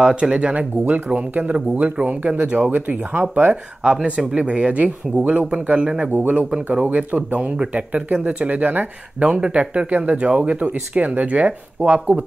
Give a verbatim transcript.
चले जाना है गूगल क्रोम के अंदर। गूगल क्रोम के अंदर जाओगे तो यहाँ पर आपने सिंपली भैया जी गूगल ओपन कर लेना है। गूगल ओपन करोगे तो डाउन डिटेक्टर के अंदर चले जाना है। डाउन डिटेक्टर के अंदर जाओगे तो इसके अंदर जो है वो आपको